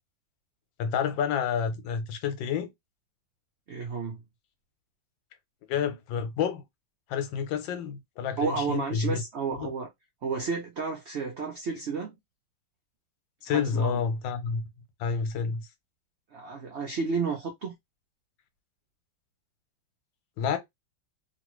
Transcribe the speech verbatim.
انت عارف بقى انا تشكيلتي ايه؟ ايه هم؟ جايب بوب حارس نيوكاسل، طلع هو كلين هو شيت معلش، بجيمي. بس هو هو هو سي... تعرف سي... تعرف سيلز ده؟ حارس سيلز، مرمى. اه بتاع. ايوه سيلز. اشيل لينو واحطه. لا